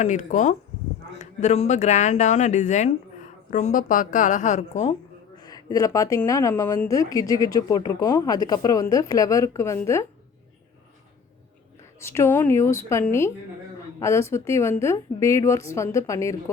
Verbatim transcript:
பண்ணியிருக்கோம். இது ரொம்ப கிராண்டான டிசைன், ரொம்ப பார்க்க அழகாக இருக்கும். இதில் பார்த்திங்கன்னா நம்ம வந்து கிஜ்ஜு கிஜ்ஜு போட்டிருக்கோம். அதுக்கப்புறம் வந்து ஃப்ளவருக்கு வந்து ஸ்டோன் யூஸ் பண்ணி அதை சுற்றி வந்து பீட் ஒர்க்ஸ் வந்து பண்ணியிருக்கோம்.